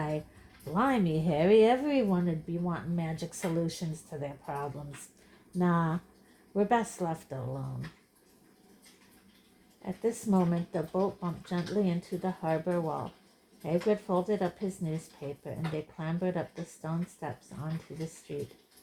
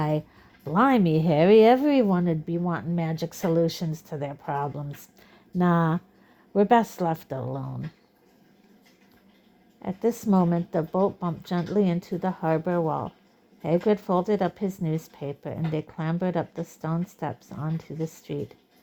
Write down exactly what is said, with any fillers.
Blimey, Harry, everyone would be wanting magic solutions to their problems. Nah, we're best left alone. At this moment, the boat bumped gently into the harbor wall. Hagrid folded up his newspaper, and they clambered up the stone steps onto the street.